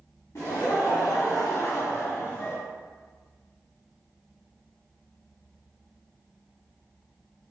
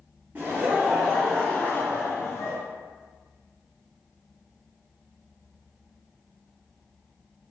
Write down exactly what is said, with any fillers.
(no speech)